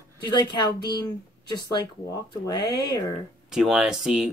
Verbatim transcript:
Do you like how Dean just, like, walked away, or... Do you want to see